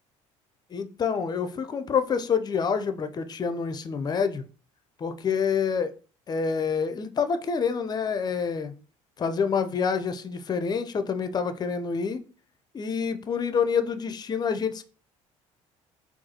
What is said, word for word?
Então, eu fui com um professor de álgebra que eu tinha no ensino médio, porque é, ele estava querendo, né, é, fazer uma viagem assim diferente, eu também estava querendo ir, e por ironia do destino, a gente